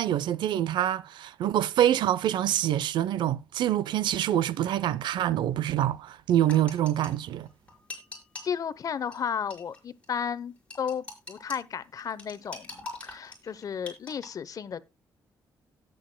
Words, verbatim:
有些电影它如果非常非常写实的那种纪录片，其实我是不太敢看的。我不知道你有没有这种感觉？纪录片的话，我一般都不太敢看那种就是历史性的